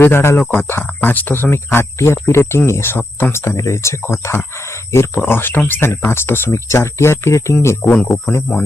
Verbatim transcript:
দাঁড়ালো কথা। পাঁচ দশমিক আট টিআরপি রেটিং নিয়ে সপ্তম স্থানে রয়েছে কথা। এরপর অষ্টম স্থানে পাঁচ দশমিক চার টিআরপি রেটিং নিয়ে কোন গোপনে মন